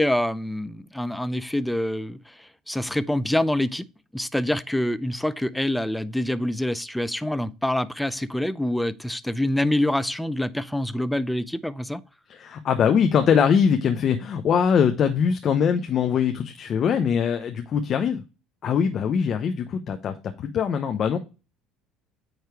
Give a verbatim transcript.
hem, un un effet de ça se répand bien dans l'équipe? C'est-à-dire qu'une fois qu'elle, elle a dédiabolisé la situation, elle en parle après à ses collègues ou, heu, tu as tu as vu une amélioration de la performance globale de l'équipe après ça? Ah bah oui, quand elle arrive et qu'elle me fait: «Waouh, heu, tu abuses quand même, tu m'as envoyé tout de suite». Je fais: «Ouais, mais heu, du coup, tu y arrives?» «Ah oui, bah oui, j'y arrive, du coup, tu as tu as tu as plus peur maintenant?» «Bah non».